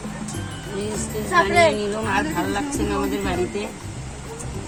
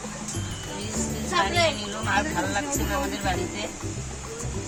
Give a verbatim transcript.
বানিয়ে নিলাম আর ভালো লাগছে না আমাদের বাড়িতে।